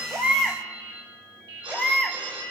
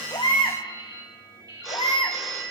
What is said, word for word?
(no speech)